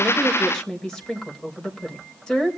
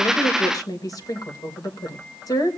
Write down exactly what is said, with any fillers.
Vanilla glitch may be sprinkled over the pudding. Serve